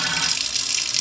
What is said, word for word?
(no speech)